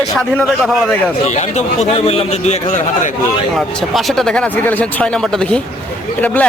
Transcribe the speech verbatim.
স্বাধীনতার কথা বলা যায় আছে। আমি তো প্রথমে বললাম যে দুই এক হাজার হাতে রাখবো। আচ্ছা পাশেরটা দেখেন, আজকে কালেকশন ছয় নাম্বারটা দেখি, এটা ব্ল্যাক।